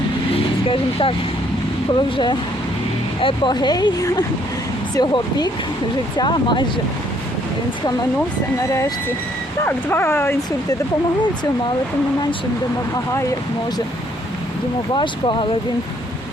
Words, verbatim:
скажімо так, коли вже епогей цього пік життя майже. Він схаменувся нарешті. Так, два інсульти допомогли цьому, але тим не менше він допомагає, як може. Йому важко, але він